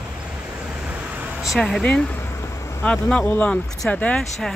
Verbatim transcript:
Şəhərin adına olan küçədə şəhər